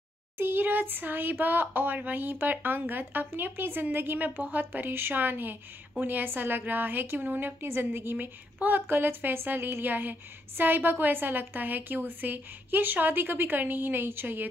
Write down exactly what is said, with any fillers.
सीरत, साहिबा और वहीं पर अंगद अपनी अपनी ज़िंदगी में बहुत परेशान हैं। उन्हें ऐसा लग रहा है कि उन्होंने अपनी ज़िंदगी में बहुत गलत फ़ैसला ले लिया है। साहिबा को ऐसा लगता है कि उसे ये शादी कभी करनी ही नहीं चाहिए।